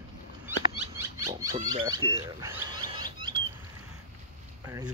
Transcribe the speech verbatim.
Won't put it back in. And he's